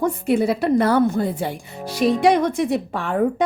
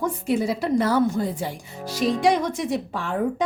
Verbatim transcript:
স্কেলের একটা নাম হয়ে যায়। সেইটাই হচ্ছে যে বারোটা